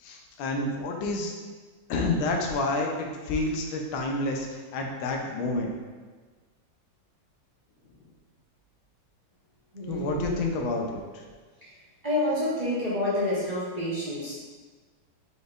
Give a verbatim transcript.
And what is that's why it feels the timeless at that moment. So what do you think about it? I also think about the lesson of patience.